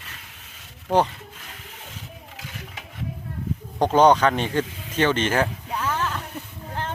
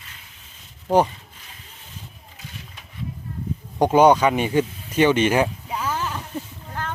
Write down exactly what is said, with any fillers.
โอ้หกล้อคันนี้คือเที่ยวดีแท้